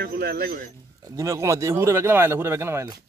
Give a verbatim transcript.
ডিমে কমা দিয়ে হুরে বেগনা মাইলা হুরে বেগনা মাইলা